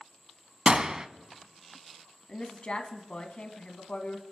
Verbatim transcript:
And Missus Jackson's boy came for him before we were